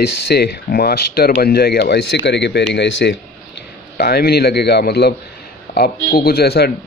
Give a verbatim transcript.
इससे मास्टर बन जाएगा आप। ऐसे करके पेयरिंग, ऐसे टाइम ही नहीं लगेगा, मतलब आपको कुछ ऐसा